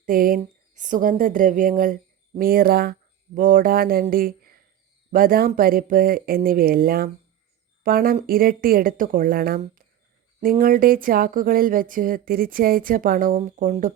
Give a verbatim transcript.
തേൻ, സുഗന്ധദ്രവ്യങ്ങൾ, മീറ, ബോഡാനണ്ടി, ബദാം പരിപ്പ് എന്നിവയെല്ലാം. പണം ഇരട്ടിയെടുത്തു കൊള്ളണം. നിങ്ങളുടെ ചാക്കുകളിൽ വെച്ച് തിരിച്ചയച്ച പണവും കൊണ്ടു